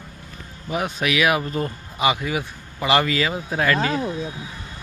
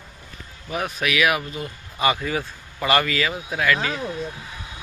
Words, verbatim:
बस सही है, अब तो आखिरी बस पड़ा भी है, बस तेरा एंड ही है।